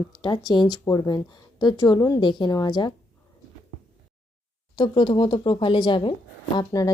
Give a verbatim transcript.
টা চেঞ্জ করবেন। তো চলুন দেখে নেওয়া যাক। তো প্রথমত প্রোফাইলে যাবেন, আপনারা